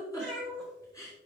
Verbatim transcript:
(no speech)